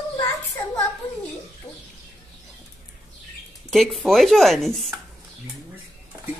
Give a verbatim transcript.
Nossa, mó bonito. O que que foi, Jones?